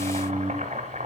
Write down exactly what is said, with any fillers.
(no speech)